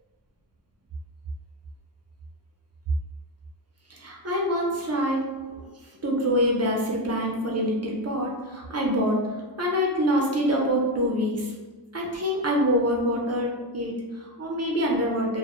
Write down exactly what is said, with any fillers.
I once tried to grow a basil plant for a little pot I bought, and it lasted about two weeks. I think I overwatered it or maybe underwatered